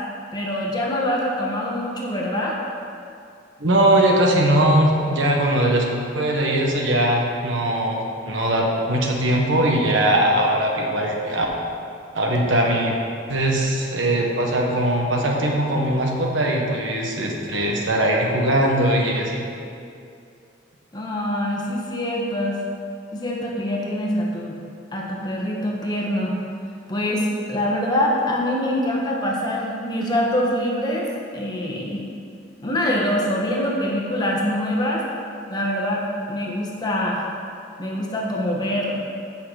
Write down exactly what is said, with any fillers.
pero ya no lo has retomado mucho, ¿verdad? No, ya casi no. Ya con lo de la escuela y eso ya no, no da mucho tiempo y ya ahora que igual ya ahorita mi es eh, pasar con pasar tiempo con mi mascota y pues este estar ahí jugando y así. Ay, sí es cierto, es cierto que ya tienes a tu, a tu perrito tierno. Pues la verdad, a mí me encanta pasar mis ratos libres, eh, una de dos, o viendo películas nuevas, la verdad me gusta, me gusta como ver